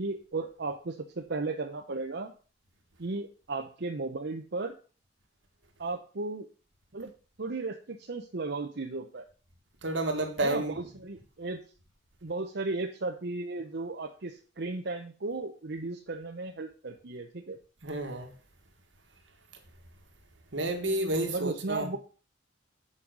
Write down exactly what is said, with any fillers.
कि और आपको सबसे पहले करना पड़ेगा कि आपके मोबाइल पर आप मतलब थोड़ी रेस्ट्रिक्शंस लगाओ चीज़ों पर। थोड़ा मतलब है ना, टाइम। बहुत सारी एप्स बहुत सारी एप्स आती है जो आपके स्क्रीन टाइम को रिड्यूस करने में हेल्प करती है, ठीक है। हम्म। मैं भी वही पर सोच उसमें रहा आप हूँ।